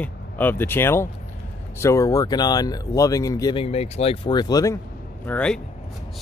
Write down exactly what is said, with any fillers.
of the channel. So we're working on Loving and Giving Makes Life Worth Living. All right.